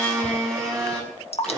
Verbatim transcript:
(no speech)